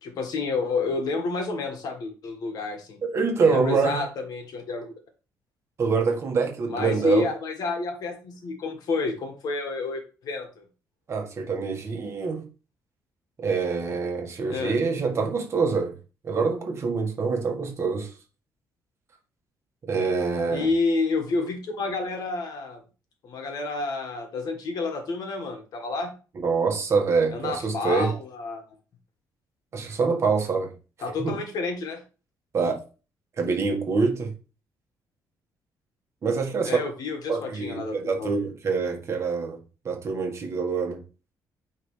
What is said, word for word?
Tipo assim, eu, eu lembro mais ou menos, sabe, do, do lugar, assim. Então, eu lembro agora... exatamente onde era o lugar. Agora tá com um deck mas grandão. E a, mas a, e a festa em si, como que foi? Como que foi o, o evento? Ah, sertanejinho, é, cerveja, é. Tava gostoso. Agora não curtiu muito não, mas tava gostoso. É... E eu vi, eu vi que tinha uma galera, uma galera das antigas lá da turma, né, mano? Que tava lá? Nossa, velho, me assustei. Paula. Acho que só na Paula, sabe? Tá totalmente diferente, né? Tá, cabelinho curto. Mas acho que era só, é, eu vi, eu vi as fotinhas lá da, da turma, que, é, que era da turma antiga da Luana.